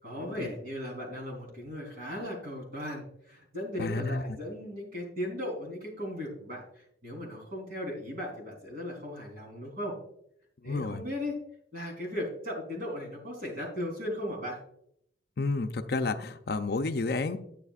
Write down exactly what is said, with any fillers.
Có vẻ như là bạn đang là một cái người khá là cầu toàn, dẫn đến là lại À. dẫn những cái tiến độ, những cái công việc của bạn, nếu mà nó không theo được ý bạn thì bạn sẽ rất là không hài lòng, đúng không? Đúng Thế rồi. không biết ấy, là cái việc chậm tiến độ này nó có xảy ra thường xuyên không hả bạn? Ừm, thật ra là, ờ, mỗi cái dự án